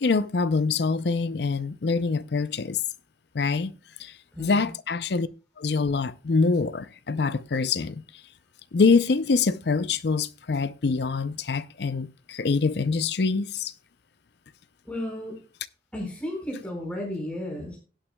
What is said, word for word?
you know, problem solving and learning approaches, right? That actually tells you a lot more about a person. Do you think this approach will spread beyond tech and creative industries? Well, I think it already is.